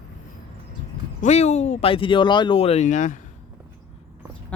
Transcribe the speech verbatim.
วิวไปทีเดียวร้อยโลเลยนะ